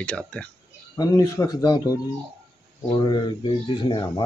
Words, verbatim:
चाहते हैं हम निष्पक्ष जांच हो जी और जिसने हमारे